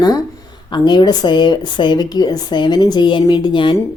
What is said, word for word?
അങ്ങയുടെ സേവയ്ക്ക് സേവനം ചെയ്യാൻ വേണ്ടി ഞാൻ